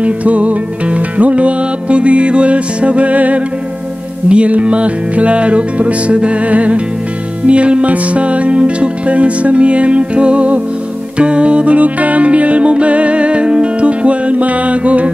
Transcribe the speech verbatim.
No lo ha podido el saber, ni el más claro proceder, ni el más ancho pensamiento. Todo lo cambia el momento, cual mago